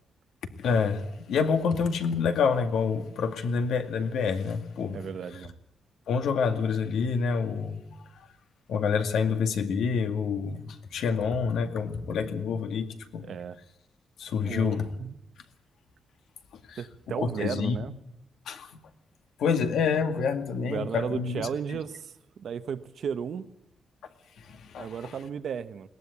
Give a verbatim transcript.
É, e é bom quando tem um time legal, né? Igual o próprio time da M B da M B R, né? Pô, É verdade, mano. bons jogadores ali, né? O, a galera saindo do V C B, o Xenon, né? Que é um moleque novo ali que, tipo, É. surgiu. Até o Verno, né? Pois é, é, o Verno também. O Verno era do Challengers, daí foi pro Tier um, agora tá no M B R, mano.